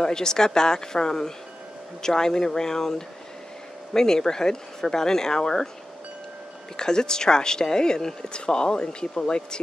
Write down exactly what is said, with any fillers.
I just got back from driving around my neighborhood for about an hour because it's trash day and it's fall and people like to